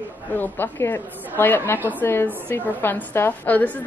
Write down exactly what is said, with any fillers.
Little buckets, light up necklaces, super fun stuff. Oh, this is